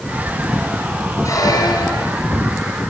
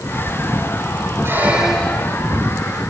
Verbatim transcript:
(no speech)